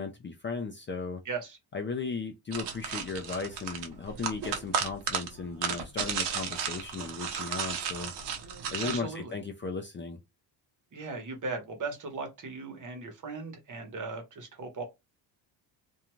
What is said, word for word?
meant to be friends. So Yes. I really do appreciate your advice and helping me get some confidence and, you know, starting the conversation and reaching out. So I really want to say Absolutely. thank you for listening. Yeah, you bet. Well, best of luck to you and your friend, and uh, just hope all